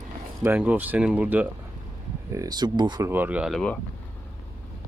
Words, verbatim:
Ben Ghost senin burada e, subwoofer var galiba.